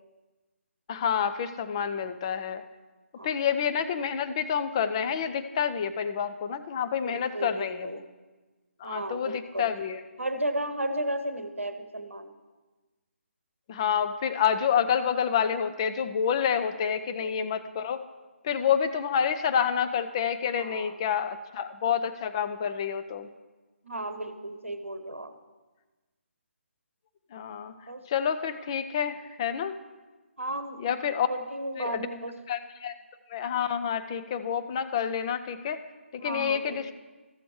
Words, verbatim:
हाँ, फिर सम्मान मिलता है। फिर ये भी है ना कि मेहनत भी तो हम कर रहे हैं, ये दिखता भी है परिवार को ना कि हाँ भाई मेहनत बिल्कुल कर रही है बिल्कुल। वो। हाँ, तो हाँ वो दिखता बिल्कुल। भी है। हर जगह हर जगह से मिलता है फिर सम्मान। हाँ, फिर आ- जो अगल बगल वाले होते हैं जो बोल रहे होते हैं कि नहीं ये मत करो, फिर वो भी तुम्हारी सराहना करते हैं कि अरे नहीं, हाँ। क्या अच्छा, बहुत अच्छा काम कर रही हो तुम। हाँ बिल्कुल सही बोल रहे हो आप। हाँ। बस। चलो फिर ठीक है है ना? हाँ या फिर और करती हूँ कुछ बाद में डिस्कस बस। करना है तुम्हें? हाँ हाँ ठीक है, वो अपना कर लेना, ठीक है। लेकिन हाँ ये हाँ है कि बिल्कुल।